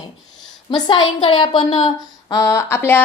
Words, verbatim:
मग सायंकाळी आपण आपल्या